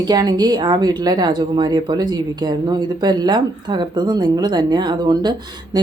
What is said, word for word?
എനിക്കാണെങ്കിൽ ആ വീട്ടിലെ രാജകുമാരിയെ പോലെ ജീവിക്കായിരുന്നു. ഇതിപ്പോൾ എല്ലാം തകർത്തത് നിങ്ങൾ തന്നെയാണ്. അതുകൊണ്ട്